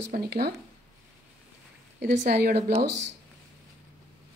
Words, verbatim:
Use பண்ணிக்கலாம். இது சாரியோட ப்ளவுஸ்.